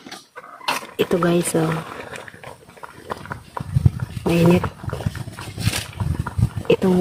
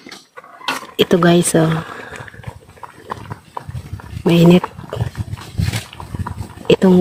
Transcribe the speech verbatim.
Ito guys, oh. Mainit. Itong